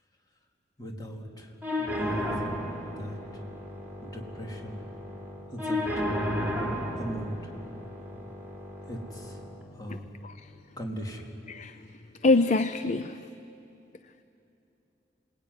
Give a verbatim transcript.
without that depression isn't a mood, it's a condition. Exactly.